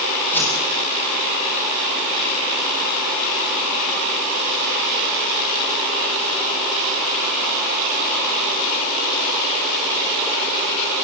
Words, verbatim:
(no speech)